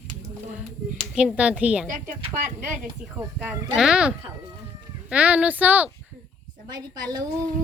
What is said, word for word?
กินตอนเที่ยงจักจักปั่นเด้อจักสิคบกันอ้าวอ้าวนุโซกสบายดีปะลูก